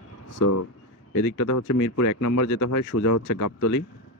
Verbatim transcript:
So এদিকটাতে হচ্ছে মিরপুর এক নম্বর যেতে হয়, সোজা হচ্ছে গাবতলী।